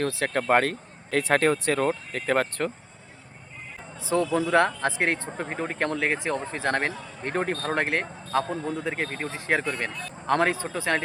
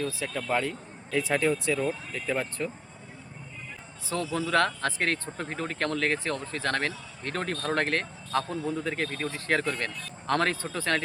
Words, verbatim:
হচ্ছে একটা বাড়ি, এই সাইডে হচ্ছে রোড দেখতে পাচ্ছ। সো বন্ধুরা, আজকের এই ছোট্ট ভিডিওটি কেমন লেগেছে অবশ্যই জানাবেন। ভিডিওটি ভালো লাগলে আপন বন্ধুদেরকে ভিডিওটি শেয়ার করবেন। আমার এই ছোট্ট চ্যানেলটি